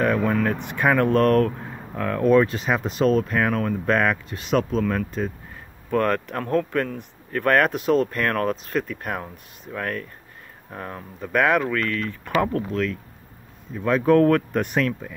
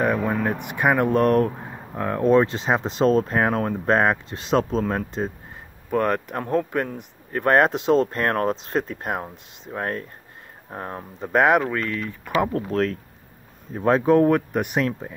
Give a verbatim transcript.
uh, when it's kind of low, uh, or just have the solar panel in the back to supplement it. But I'm hoping if I add the solar panel, that's fifty pounds, right? Um, the battery, probably, if I go with the same